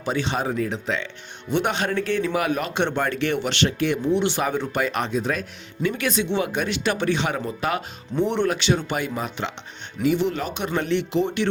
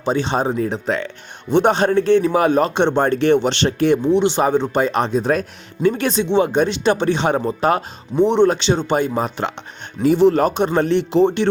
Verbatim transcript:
ಪರಿಹಾರ ನೀಡುತ್ತೆ. ಉದಾಹರಣೆಗೆ ನಿಮ್ಮ ಲಾಕರ್ ಬಾಡಿಗೆ ವರ್ಷಕ್ಕೆ ಮೂರು ಸಾವಿರ ರೂಪಾಯಿ ಆಗಿದ್ರೆ ನಿಮಗೆ ಸಿಗುವ ಗರಿಷ್ಠ ಪರಿಹಾರ ಮೊತ್ತ ಮೂರು ಲಕ್ಷ ರೂಪಾಯಿ ಮಾತ್ರ. ನೀವು ಲಾಕರ್ನಲ್ಲಿ ಕೋಟಿ